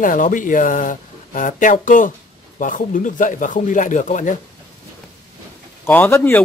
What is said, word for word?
là nó bị uh, uh, teo cơ và không đứng được dậy và không đi lại được các bạn nhé. Có rất nhiều